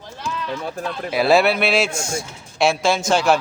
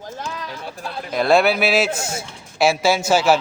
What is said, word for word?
eleven minutes and ten seconds.